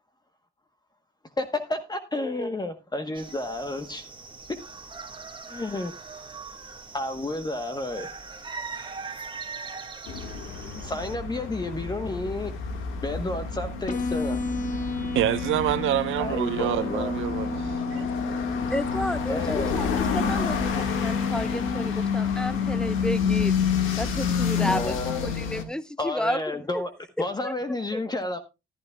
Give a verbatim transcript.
آجی زهرا چی عبوه زهراه. ساینا بیا دیگه بیرونی بهت واتساپ تکست دادم. یه عزیزم من دارم اینم رویال من بیا بالا ادوارد تارگت کنی گفتم ام پلی بگیر و تو تو دعواش کنی نمیدونستی چی کار کنی. بازم بهت اینجوری کردم